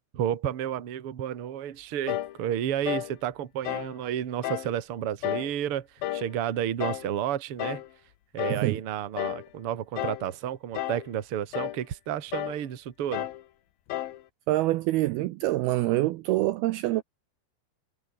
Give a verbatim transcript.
Opa, meu amigo, boa noite. E aí, você está acompanhando aí nossa seleção brasileira, chegada aí do Ancelotti, né? É, aí na, na nova contratação como técnico da seleção. O que que você está achando aí disso tudo? Fala, querido. Então, mano, eu tô achando